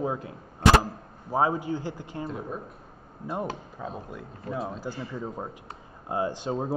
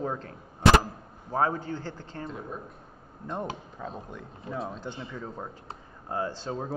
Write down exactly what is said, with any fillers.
Working. Um, why would you hit the camera? Did it work? No, probably. Oh, no, it doesn't appear to have worked. Uh, so we're going